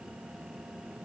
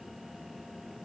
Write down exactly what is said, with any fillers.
(no speech)